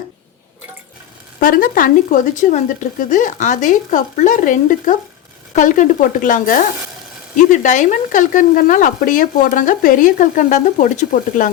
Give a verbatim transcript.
பாருங்கள் தண்ணி கொதித்து வந்துட்டுருக்குது. அதே கப்பில் ரெண்டு கப் கல்கண்டு போட்டுக்கலாங்க. இது டைமண்ட் கல்கண்டுனால அப்படியே போடுறாங்க. பெரிய கல்கண்டாக இருந்தால் பொடிச்சு போட்டுக்கலாங்க.